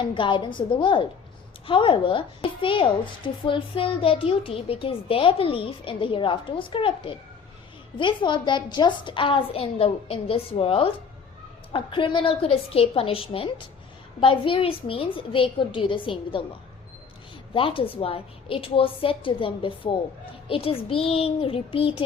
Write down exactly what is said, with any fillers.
and guidance of the world. However, they failed to fulfill their duty because their belief in the hereafter was corrupted. They thought that just as in the in this world, a criminal could escape punishment, by various means they could do the same with Allah. That is why it was said to them before. It is being repeated